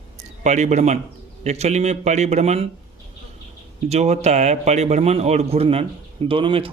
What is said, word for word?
परिभ्रमण, एक्चुअली में परिभ्रमण जो होता है, परिभ्रमण और घूर्णन दोनों में